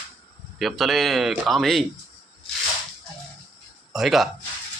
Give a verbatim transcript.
ते चले काम आहे आहे का?